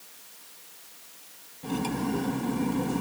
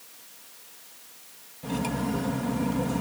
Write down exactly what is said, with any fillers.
(no speech)